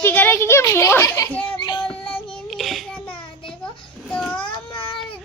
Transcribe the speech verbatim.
ঠিক আছে কি